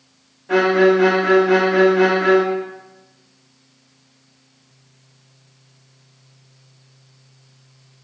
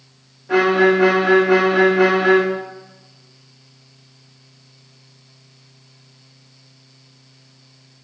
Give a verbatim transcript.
(no speech)